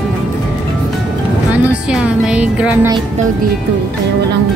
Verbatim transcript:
Ano siya, may granite daw dito, kaya walang